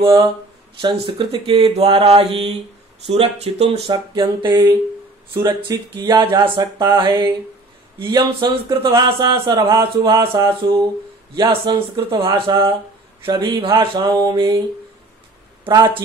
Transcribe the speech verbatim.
संस्कृत के द्वारा ही सुरक्षितुम शक्यन्ते, सुरक्षित किया जा सकता है। इयं संस्कृत भाषा सर्वासु भाषासु, यह संस्कृत भाषा सभी भाषाओं में प्राचीन